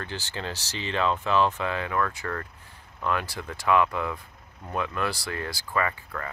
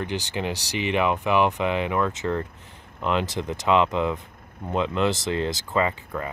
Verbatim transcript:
We're just going to seed alfalfa and orchard onto the top of what mostly is quack grass.